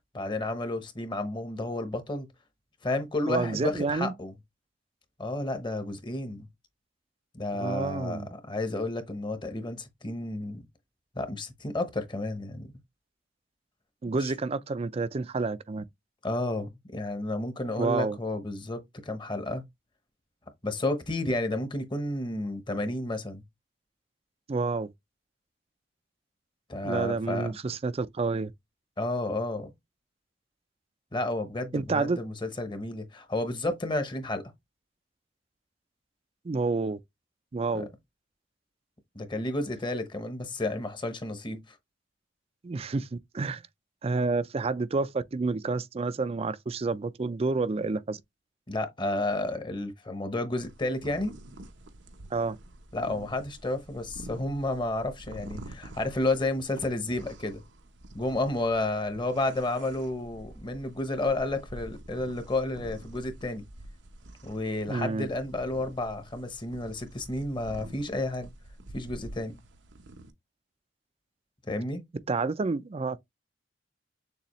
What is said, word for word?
بعدين عملوا سليم عمهم ده هو البطل. فاهم، كل هو واحد اجزاء واخد يعني؟ حقه. اه لا ده جزئين ده. اه. عايز اقول لك ان هو تقريبا ستين، لا مش ستين، اكتر كمان يعني. الجزء مش كان اكتر من ثلاثين حلقة كمان. اه يعني انا ممكن اقول واو. لك هو بالظبط كام حلقة. بس هو كتير يعني، ده ممكن يكون تمانين مثلا. واو. لا تا- ده ف من المسلسلات القوية. اه اه لا هو بجد انت بجد عدد. مسلسل جميل، هو بالظبط مية وعشرين حلقة. واو. واو. ده كان ليه جزء تالت كمان بس يعني ما حصلش نصيب. آه في حد توفى اكيد من الكاست مثلا وما عرفوش يظبطوا الدور ولا ايه اللي حصل؟ لا آه ال- في موضوع الجزء التالت يعني. اه. لا هو محدش توفى، بس هم ما اعرفش يعني. عارف اللي هو زي مسلسل الزيبق كده. جم قاموا اللي هو بعد ما عملوا منه الجزء الاول قال لك في ال- الى اللقاء اللي في الجزء التاني. ولحد امم. الان بقى له اربع خمس سنين ولا ست سنين ما فيش اي حاجه. مفيش جزء تاني. فاهمني. انت عادة اه